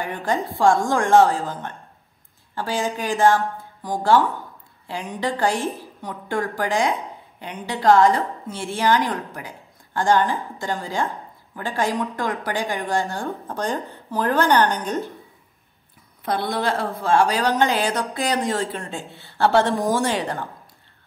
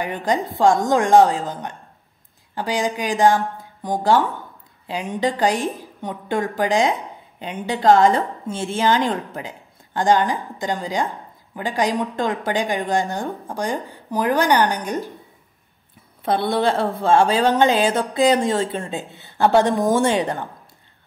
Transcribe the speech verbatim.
കഴുകൽ ഫർളുള്ള അവയവങ്ങൾ. അപ്പോൾ ഏതൊക്കെ എഴുതാം? മുഖം, രണ്ട് കൈ, മുട്ടുൾപ്പെടെ, രണ്ട് കാലും, ഞെരിയാണി ഉൾപ്പെടെ. അതാണ് ഉത്തരം വരിക. ഇവിടെ കൈമുട്ട് ഉൾപ്പെടെ കഴുകുക എന്നത്. അപ്പോൾ മുഴുവനാണെങ്കിൽ ഫർളുകൾ അവയവങ്ങൾ ഏതൊക്കെ എന്ന് ചോദിക്കുന്നുണ്ട്. അപ്പം അത് മൂന്ന് എഴുതണം.